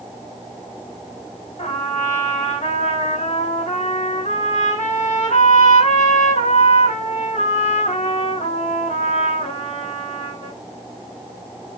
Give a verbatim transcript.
(no speech)